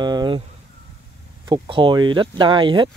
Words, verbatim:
phục hồi đất đai hết.